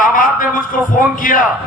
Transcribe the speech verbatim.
अब आपने मुझको फोन किया